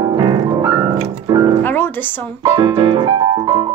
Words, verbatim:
I wrote this song.